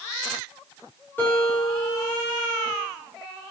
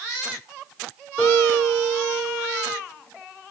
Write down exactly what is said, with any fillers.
(no speech)